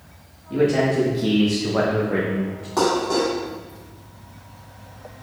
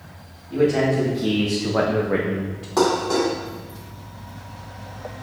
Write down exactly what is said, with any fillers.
You attend to the keys to what you have written to